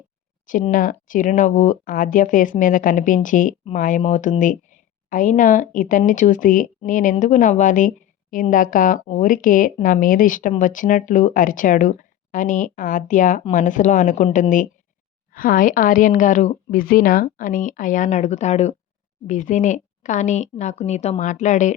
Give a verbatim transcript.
చిన్న చిరునవ్వు ఆద్య ఫేస్ మీద కనిపించి మాయమవుతుంది. అయినా ఇతన్ని చూసి నేనెందుకు నవ్వాలి? ఇందాక ఊరికే నా మీద ఇష్టం వచ్చినట్లు అరిచాడు అని ఆద్య మనసులో అనుకుంటుంది. హాయ్ ఆర్యన్ గారు, బిజీనా అని అయాన్ అడుగుతాడు. బిజీనే, కానీ నాకు నీతో మాట్లాడే